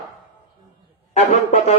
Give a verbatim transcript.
এখন কথা